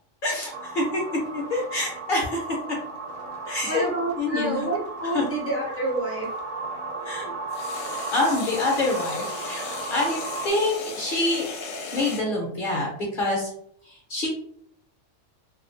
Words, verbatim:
Well, you know, what, what did the other wife? Um, the other wife, I think she made the lumpia because she